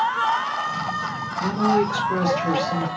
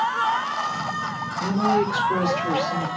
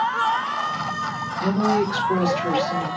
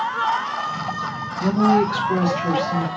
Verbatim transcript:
Emily expressed herself